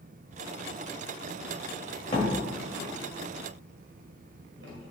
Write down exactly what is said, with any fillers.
(no speech)